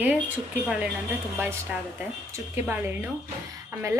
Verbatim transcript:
ಚುಕ್ಕಿ ಬಾಳೆಹಣ್ಣು ಅಂದರೆ ತುಂಬ ಇಷ್ಟ ಆಗುತ್ತೆ. ಚುಕ್ಕಿ ಬಾಳೆಹಣ್ಣು ಆಮೇಲೆ